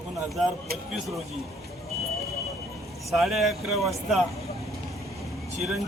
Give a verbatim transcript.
दोन हजार पंचवीस रोजी साडे अकरा वाजता चिरंजीव